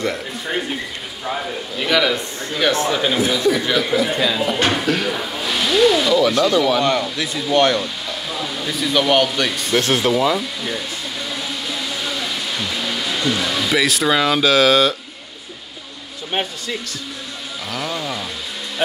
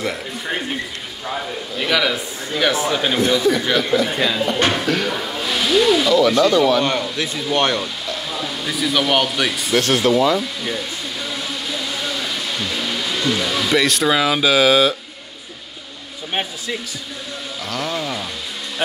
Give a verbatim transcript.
that? It's crazy. You gotta, you gotta slip in a wheelchair joke when you can. Oh, another one. Wild. This is wild. This is a wild beast. This is the one? Yes. Based around uh. So Mazda six. Ah.